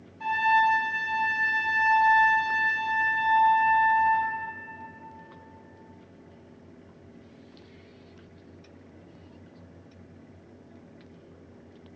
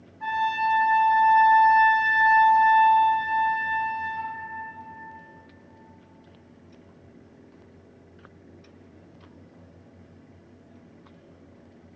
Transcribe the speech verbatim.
(no speech)